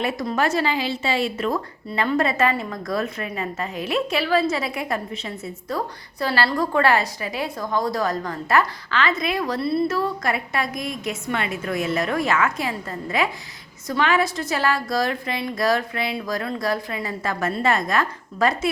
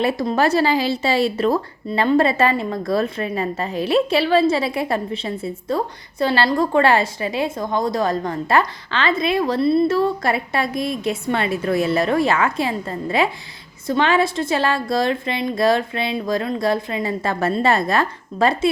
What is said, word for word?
ತುಂಬ ಜನ ಹೇಳ್ತಾ ಇದ್ರು ನಮ್ರತಾ ನಿಮ್ಮ ಗರ್ಲ್ ಫ್ರೆಂಡ್ ಅಂತ ಹೇಳಿ. ಕೆಲವೊಂದು ಜನಕ್ಕೆ ಕನ್ಫ್ಯೂಷನ್ಸ್ ಇತ್ತು. ಸೊ ನನಗೂ ಕೂಡ ಅಷ್ಟೇ, ಸೊ ಹೌದು ಅಲ್ವಾ ಅಂತ. ಆದರೆ ಒಂದು ಕರೆಕ್ಟಾಗಿ ಗೆಸ್ ಮಾಡಿದರು ಎಲ್ಲರೂ. ಯಾಕೆ ಅಂತಂದರೆ ಸುಮಾರಷ್ಟು ಸಲ girl friend girl friend Varun girl friend ಅಂತ ಬಂದಾಗ ಬರ್ತಿ